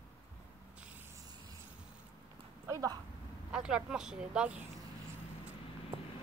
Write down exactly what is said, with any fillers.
Oi da, jeg har klart masse i dag.